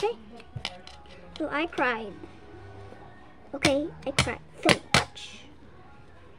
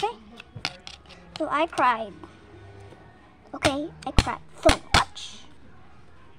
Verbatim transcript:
Okay? So I cried. Okay, I cried so much.